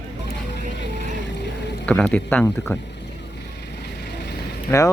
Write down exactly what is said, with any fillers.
กำลังติดตั้งทุกคนแล้ว